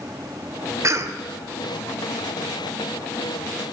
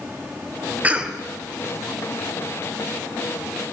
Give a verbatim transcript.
(no speech)